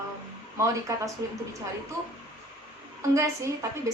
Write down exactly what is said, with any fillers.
mau dikata sulit untuk dicari tuh enggak sih, tapi